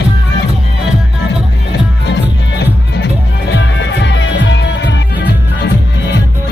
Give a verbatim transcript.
(no speech)